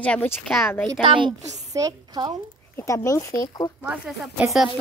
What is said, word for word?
jabuticaba. E, e tá também... secão. E tá bem seco. Mostra essa porra essa